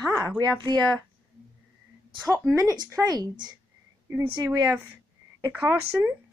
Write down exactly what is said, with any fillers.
Ah, we have the uh, top minutes played. You can see we have Icarson,